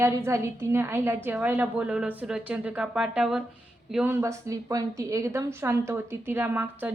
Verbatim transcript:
तयारी झाली. तिने आईला जेवायला बोलवलं. सूरज चंद्रिका पाटावर येऊन बसली, पण ती एकदम शांत होती. तिला मागचा